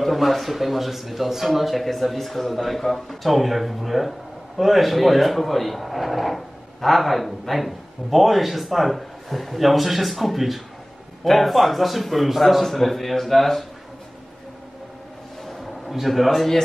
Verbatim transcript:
Tu masz, słuchaj, możesz sobie to odsunąć, jak jest za blisko, za daleko. Czemu mi tak wibruje? No ja się boję. Powoli. Dawaj mu, daj mu. Boję się, stary. Ja muszę się skupić. O fuck, za szybko już, za szybko. Sobie wyjeżdżasz. Gdzie teraz?